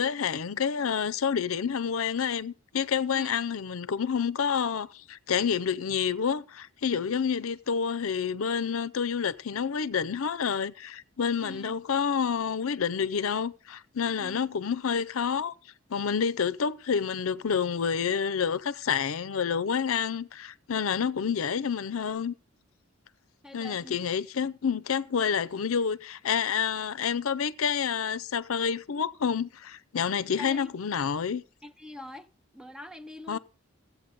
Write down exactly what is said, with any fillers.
giới hạn cái, ơ, số địa điểm tham quan á em, với cái quán ăn thì mình cũng hông có trải nghiệm được nhiều á. Ví dụ giống như đi tour thì bên, ơ, tour du lịch thì nó quyết định hết rồi, bên mình Ừm. đâu có quyết định được gì đâu, nên là nó cũng hơi khó. Còn mình đi tự túc thì mình được lường vị, lựa khách sạn rồi lựa quán ăn, nên là nó cũng dễ cho mình hơn. Hay Nên là chị nghĩ chắc, ừm, chắc quay lại cũng vui. À, à, em có biết cái, a, Safari Phú Quốc hông? Dạo này chị thấy nó Ê, cũng nổi. em đi rồi, bữa đó là em đi Ờ. luôn.